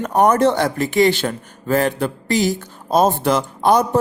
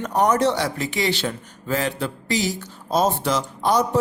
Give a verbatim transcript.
audio application where the peak of the output